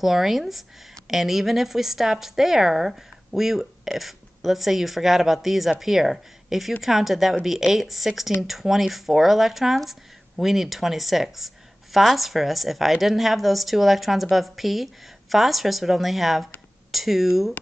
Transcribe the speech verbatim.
chlorines. And even if we stopped there, we, if let's say you forgot about these up here, if you counted, that would be eight, sixteen, twenty-four electrons. We need twenty-six. Phosphorus, if I didn't have those two electrons above P, phosphorus would only have two